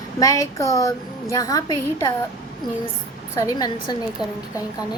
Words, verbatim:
मैं एक यहाँ पे ही मीन्स सॉरी मेंशन नहीं करूँगी कहीं का नहीं।